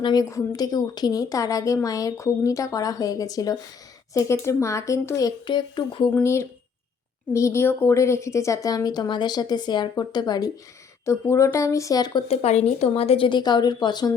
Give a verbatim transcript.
আমি ঘুম থেকে উঠিনি, তার আগে মায়ের ঘুগনিটা করা হয়ে গেছিলো। সেক্ষেত্রে মা কিন্তু একটু একটু ঘুগনির ভিডিও করে রেখেছে যাতে আমি তোমাদের সাথে শেয়ার করতে পারি। তো পুরোটা আমি শেয়ার করতে পারিনি, তোমাদের যদি কারোর পছন্দ